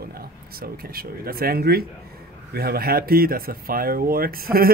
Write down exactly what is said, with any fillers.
now, so we can show you. That's angry. We have a happy, that's a fireworks.